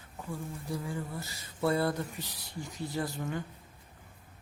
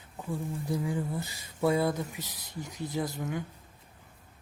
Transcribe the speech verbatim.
Koruma demiri var. Bayağı da pis, yıkayacağız bunu.